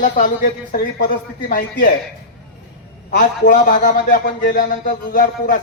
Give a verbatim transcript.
तालुक्यातील सगळी परिस्थिती माहिती आहे। आज कोळा भागामध्ये आपण गेल्यानंतर जुजारपूर